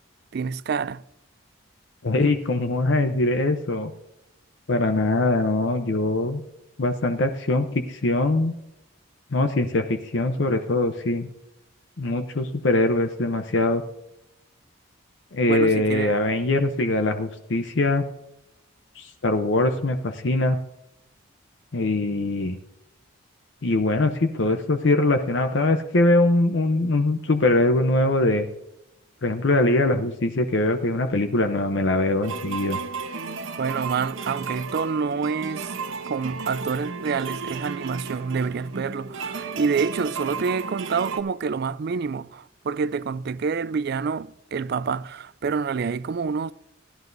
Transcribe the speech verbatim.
Tienes cara. Ey, ¿cómo vas a decir eso? Para nada, no. Yo, bastante acción, ficción, no, ciencia ficción sobre todo, sí. Muchos superhéroes, demasiado. Bueno, si Eh, quieres, Avengers, Liga de la Justicia, Star Wars me fascina. Y, y bueno, sí, todo esto así relacionado. Cada vez que veo un, un, un superhéroe nuevo de, por ejemplo, la Liga de la Justicia, que veo que hay una película nueva, me la veo enseguida. bueno, man, aunque esto no es con actores reales, es animación, deberías verlo. Y de hecho, solo te he contado como que lo más mínimo, porque te conté que el villano, el papá, pero en realidad hay como unos